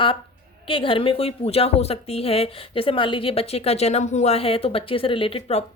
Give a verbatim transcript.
आप के घर में कोई पूजा हो सकती है, जैसे मान लीजिए बच्चे का जन्म हुआ है तो बच्चे से रिलेटेड